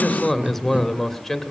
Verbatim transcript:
Muslim is one of the most gentle